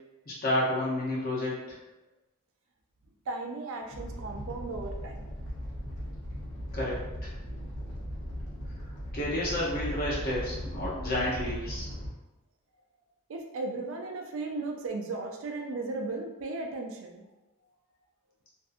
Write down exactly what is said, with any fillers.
Start one mini project. Tiny actions compound over time. Correct. Careers are built by steps, not giant leaps. If everyone in a field looks exhausted and miserable, pay attention.